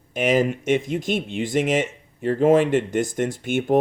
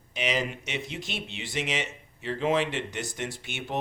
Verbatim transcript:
And if you keep using it, you're going to distance people